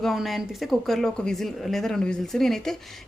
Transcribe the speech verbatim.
గా ఉన్నాయనిపిస్తే కుక్కర్లో ఒక విజిల్ లేదా రెండు విజిల్స్ నేనైతే